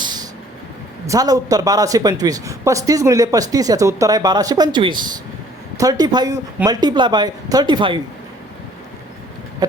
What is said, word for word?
झालं उत्तर बाराशे पंचवीस. पस्तीस गुणिले पस्तीस याचं उत्तर आहे बाराशे पंचवीस. Thirty five multiply by thirty five